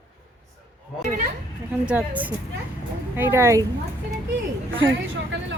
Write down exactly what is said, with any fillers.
এখন যাচ্ছি এইটাই